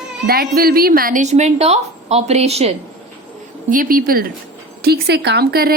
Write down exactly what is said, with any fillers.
That will be management of operation. ये people ठीक से काम कर रहे